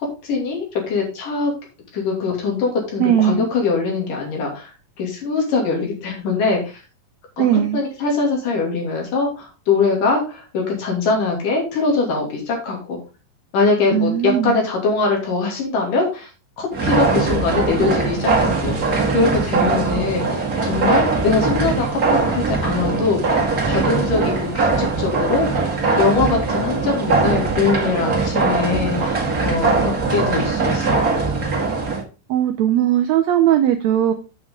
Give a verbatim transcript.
커튼이 이렇게 착 그거 그 전동 같은 그 네. 과격하게 열리는 게 아니라 이렇게 스무스하게 열리기 때문에 어 네. 커튼이 살살살살 열리면서 노래가 이렇게 잔잔하게 틀어져 나오기 시작하고 만약에 뭐 음. 약간의 자동화를 더 하신다면 커트가 그 순간에 내려지기 시작하는 거죠. 그렇게 되면은 정말 내가 손자가 커튼을 틀지 않아도 자동적이고 규칙적으로 영화 같은 한정 문화의 배우를 아침에 어 듣게 될 수 있어요. 어 너무 상상만 해도